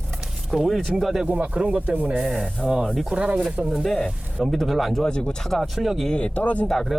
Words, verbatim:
그 오일 증가되고 막 그런 것 때문에 어, 리콜하라 그랬었는데 연비도 별로 안 좋아지고 차가 출력이 떨어진다 그래